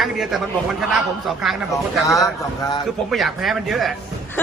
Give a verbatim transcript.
ครั้งเดียวแต่มันบอกมันชนะผมสองครั้งนะผมก็จำไม่ได้สองครั้งคือผมไม่อยากแพ้มันเยอะ